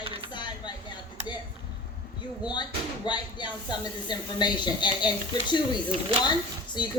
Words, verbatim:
your side right now at the desk. You want to write down some of this information, and, and for two reasons. One, so you can